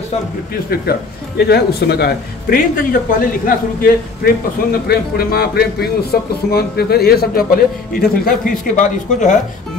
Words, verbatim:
सब deputy inspector, ये जो है उस समय का है। प्रेमचंद जी जब पहले लिखना शुरू किए, प्रेम प्रसून, प्रेम पूर्णिमा, प्रेम पीयूष, सप्त सुमन, ये सब जो पहले इधर से लिखा, फिर इसके बाद इसको जो है